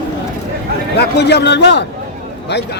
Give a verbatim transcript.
রাখুন যে আপনার ভাই